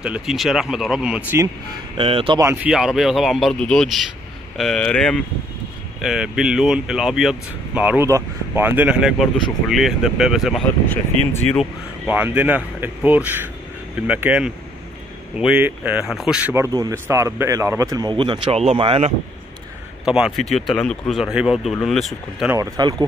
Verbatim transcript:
ثلاثين شارع احمد عرابي المهندسين. آه طبعا في عربيه طبعا برضو دوج آه رام آه باللون الابيض معروضه، وعندنا هناك برضو شوفرليه دبابه زي ما حضراتكم شايفين زيرو، وعندنا البورش في المكان. وهنخش برضو نستعرض باقي العربيات الموجوده ان شاء الله معانا. طبعا في تويوتا لاند كروزر اهي برضو باللون الاسود كنت انا وريتها لكم.